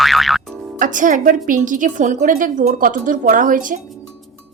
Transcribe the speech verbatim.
আচ্ছা, একবার পিঙ্কিকে ফোন করে দেখবো ওর কতদূর পড়া হয়েছে।